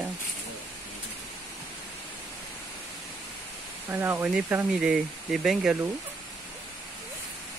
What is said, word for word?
Voilà, on est parmi les, les bungalows.